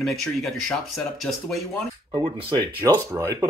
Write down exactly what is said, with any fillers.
to make sure you got your shop set up just the way you want it. I wouldn't say just right, but